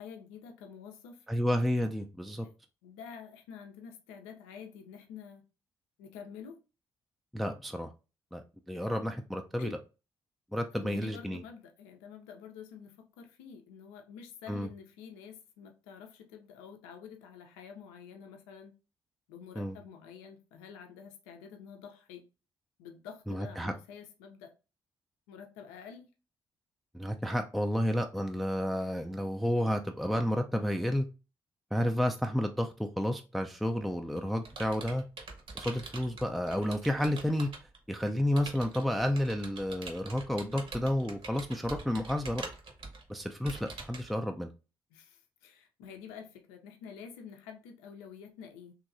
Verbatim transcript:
حياة جديدة كموظف. أيوه هي دي، آآ بالضبط. ده إحنا عندنا استعداد عادي إن إحنا نكمّله؟ لأ بصراحة، لأ، اللي يقرّب ناحية مرتّبي لأ، مرتّب ما ما هي دي يقلّش برضه جنيه. مبدأ، يعني ده مبدأ برضه لازم نفكّر فيه، إن هو مش سهل إمم، إن في ناس ما بتعرفش تبدأ أو اتعوّدت على حياة معيّنة مثلًا إمم، بمرتّب معيّن، فهل عندها استعداد إنها تضحّي بالضغط ده معاكِ على حق. أساس مبدأ مرتّب أقل؟ معاكِ حق والله لأ، ال لو هو هتبقى بقى المرتّب هيقل، مش عارف بقى أستحمل الضغط وخلاص بتاع الشغل والإرهاق بتاعه ده، قصاد الفلوس بقى، أو لو في حل تاني يخلّيني مثلًا طَب أقلل الإرهاق أو الضغط ده وخلاص مش هاروح للمحاسبة بقى، بس الفلوس لأ، ما حدش يقرّب منها. ما هي دي بقى الفكرة، إن إحنا لازم نحدد أولوياتنا إيه.